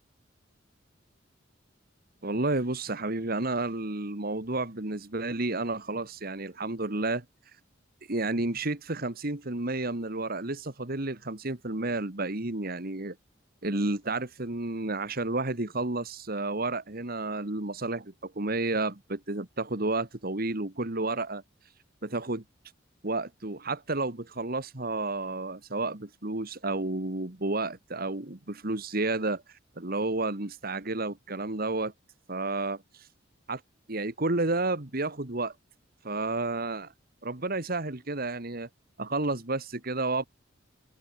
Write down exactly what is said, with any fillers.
والله بص يا حبيبي، انا الموضوع بالنسبه لي انا خلاص يعني الحمد لله. يعني مشيت في خمسين في المية من الورق، لسه فاضل لي ال خمسين في المية الباقيين يعني. ال- تعرف ان عشان الواحد يخلص آه، ورق هنا المصالح الحكوميه بت- بتاخد وقت طويل، وكل ورقه بتاخد وقت. وحتى لو بتخلصها سواء بفلوس او بوقت او بفلوس زيادة، اللي هو المستعجلة والكلام دوت. ف حت- يعني كل ده بياخد وقت. ف ربنا يسهل كده يعني، اخلص بس كده